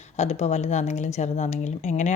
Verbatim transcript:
അതിപ്പോൾ വലുതാണെങ്കിലും ചെറുതാണെങ്കിലും എങ്ങനെയാണ്